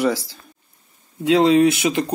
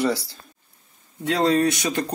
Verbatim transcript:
Жесть. Делаю еще такую